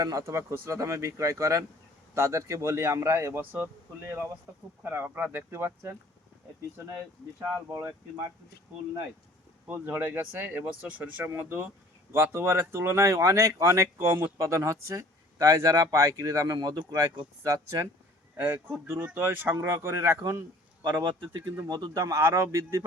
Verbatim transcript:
অথবা খুচরা দামে বিক্রয় করেন তাদেরকে বলি আমরা এবছর ফুলের অবস্থা খুব খারাপ। আপনারা দেখতে পাচ্ছেন এই পিছনে বিশাল বড় একটি মাঠ, কিন্তু ফুল নাই, ফুল ঝরে গেছে। এবছর সরিষা মধু গতবারের তুলনায় অনেক অনেক কম উৎপাদন হচ্ছে। তাই যারা পাইকারি দামে মধু ক্রয় করতে চাচ্ছেন খুব দ্রুতই সংগ্রহ করে রাখুন, পরবর্তীতে কিন্তু মধুর দাম আরও বৃদ্ধি